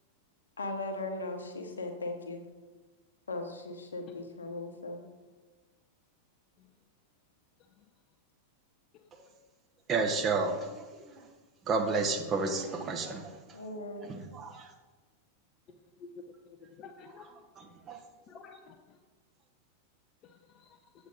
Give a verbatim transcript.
I let her know. She said thank you. So she should be coming soon. Yeah, sure. God bless you for this question.